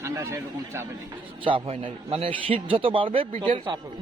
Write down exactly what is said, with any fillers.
ঠান্ডা সেরকম চাপ নেই, চাপ হয় না, মানে শীত যত বাড়বে পিঠের চাপ হবে।